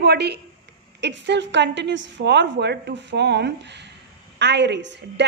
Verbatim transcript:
body itself continues forward to form iris.